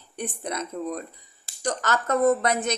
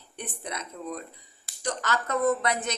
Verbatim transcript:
इस तरह के वर्ड, तो आपका वो बन जाएगा